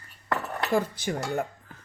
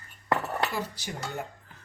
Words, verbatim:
കുറച്ച് വെള്ളം.